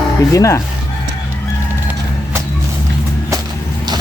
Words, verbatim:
Pwede na.